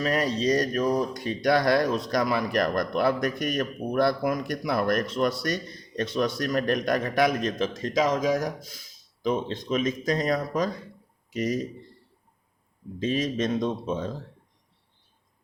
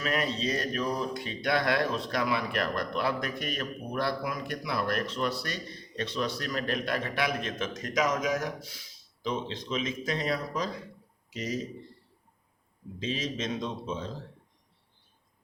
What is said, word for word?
में ये जो थीटा है उसका मान क्या होगा। तो आप देखिए ये पूरा कोण कितना होगा एक सौ अस्सी, एक सौ अस्सी में डेल्टा घटा लीजिए तो थीटा हो जाएगा। तो इसको लिखते हैं यहाँ पर कि डी बिंदु पर